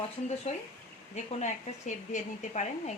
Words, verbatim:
পছন্দসই যে কোনো একটা শেপ দিয়ে নিতে পারেন।